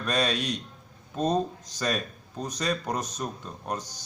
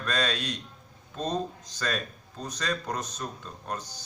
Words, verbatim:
वै, पू से, पू से पुरुष सूक्त और